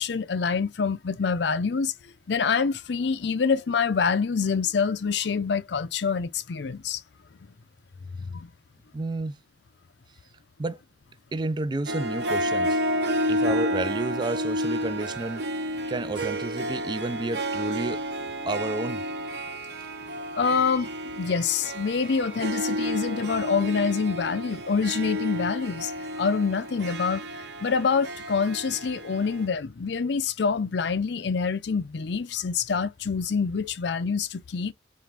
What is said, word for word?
action aligned from with my values, then I'm free even if my values themselves were shaped by culture and experience. Mm, but it introduces new questions. If our values are socially conditioned, can authenticity even be a truly our own? Um, yes, maybe authenticity isn't about organizing value, originating values out of nothing about, but about consciously owning them. When we stop blindly inheriting beliefs and start choosing which values to keep,